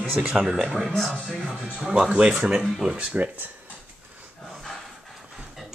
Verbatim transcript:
six hundred megahertz. Walk away from it, works great.